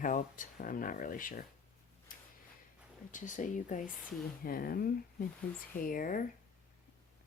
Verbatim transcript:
helped. I'm not really sure. But just so you guys see him and his hair.